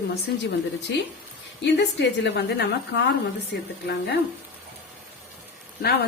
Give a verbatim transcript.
மசிஞ்சு வந்துருச்சு. இந்த ஸ்டேஜ்ல வந்து நம்ம காரம் வந்து சேர்த்துக்கலாங்க. நான்